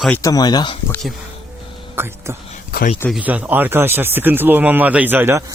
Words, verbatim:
Kayıtta mı hala? Bakayım. Kayıtta. Kayıtta güzel. Arkadaşlar sıkıntılı ormanlardayız hala.